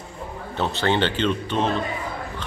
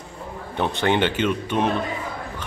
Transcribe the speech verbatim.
Estão saindo aqui do túmulo